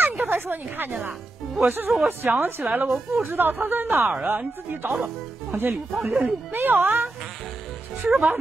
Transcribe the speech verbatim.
你刚才说你看见了？我是说我想起来了，我不知道他在哪儿啊，你自己找找。房间里，房间里没有啊。吃饭。